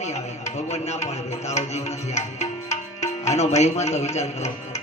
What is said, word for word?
ભગવાન ના પાડે તારો જીવ નથી આવે આનો મહિમા તો વિચાર કરો।